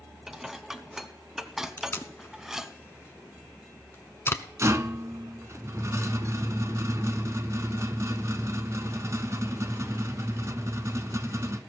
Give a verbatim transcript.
(no speech)